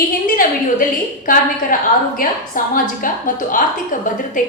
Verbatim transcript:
ಈ ಹಿಂದಿನ ವಿಡಿಯೋದಲ್ಲಿ ಕಾರ್ಮಿಕರ ಆರೋಗ್ಯ, ಸಾಮಾಜಿಕ ಮತ್ತು ಆರ್ಥಿಕ ಭದ್ರತೆ